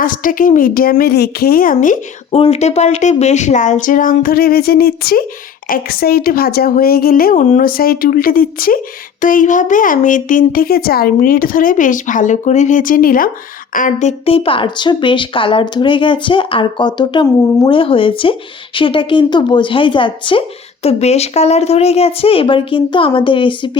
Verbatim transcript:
আঁচটাকে মিডিয়ামে রেখেই আমি উল্টে পাল্টে বেশ লালচে রং ধরে ভেজে নিচ্ছি। এক সাইড ভাজা হয়ে গেলে অন্য সাইড উল্টে দিচ্ছি। তো এইভাবে আমি তিন থেকে চার মিনিট ধরে বেশ ভালো করে ভেজে নিলাম। আর দেখতেই পারছো বেশ কালার ধরে গেছে আর কতটা মুড়মুড়ে হয়েছে সেটা কিন্তু বোঝাই যাচ্ছে। তো বেশ কালার ধরে গেছে। এবার কিন্তু আমাদের রেসিপি